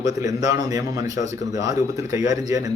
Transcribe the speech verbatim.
രൂപത്തിൽ എന്താണോ നിയമം അനുശാസിക്കുന്നത് ആ രൂപത്തിൽ കൈകാര്യം ചെയ്യാൻ